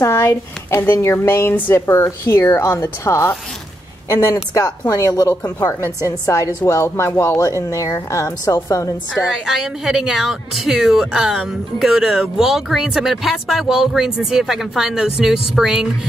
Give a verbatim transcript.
side, and then your main zipper here on the top. And then it's got plenty of little compartments inside as well. My wallet in there, um, cell phone and stuff. All right, I am heading out to um, go to Walgreens. I'm going to pass by Walgreens and see if I can find those new spring